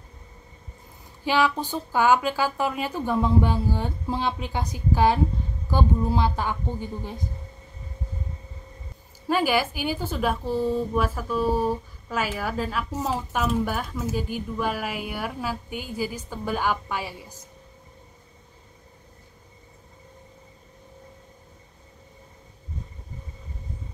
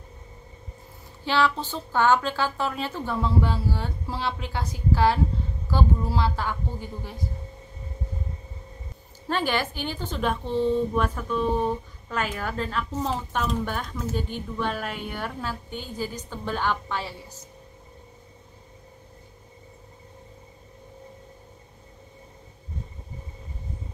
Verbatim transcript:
Yang aku suka aplikatornya tuh gampang banget mengaplikasikan ke bulu mata aku gitu guys. Nah guys, ini tuh sudah aku buat satu layer dan aku mau tambah menjadi dua layer, nanti jadi setebal apa ya guys.